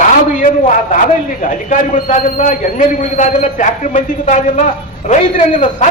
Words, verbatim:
ಅದು ಏನು ಆ ದಾದ ಇಲ್ಲಿ ಅಧಿಕಾರಿಗಳಿಗೆ ದಾದಿಲ್ಲ, ಎಮ್ ಎಲ್ ಎಗಳಿಗೆ ದಾದಿಲ್ಲ, ಫ್ಯಾಕ್ಟ್ರಿ ಮಂದಿಗೆ ದಾದಿಲ್ಲ, ರೈತರೇನಿಲ್ಲ.